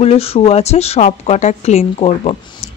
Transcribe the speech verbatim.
গুলো শু আছে সব কটা ক্লিন করব।